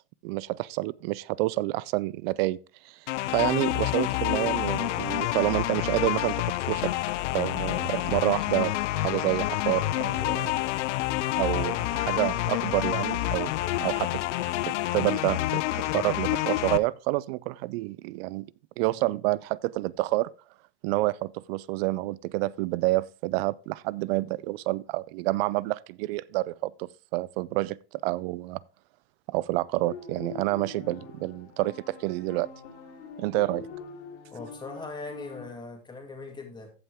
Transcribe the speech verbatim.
مش هتحصل مش هتوصل لأحسن نتايج. فيعني وساوس في المهام طالما أنت مش قادر مثلًا تحط فلوسك آآ مرّة واحدة في حاجة زي عقار أو حاجة أكبر يعني أو أو حتى تقدر أنت تتفرّغ لمشروع صغير، خلاص ممكن الواحد ي يعني يوصل بقى لحتّة الادّخار، إن هو يحط فلوسه زي ما قُلت كده في البداية في دهب لحد ما يبدأ يوصل أو يجمّع مبلغ كبير يقدر يحطه في في project أو أو في العقارات. يعني أنا ماشي بال بالطريقة التفكير دي دلوقتي. أنت إيه رأيك؟ هو بصراحة يعني كلام جميل جدًا.